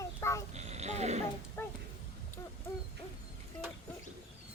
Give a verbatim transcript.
ไปไปไป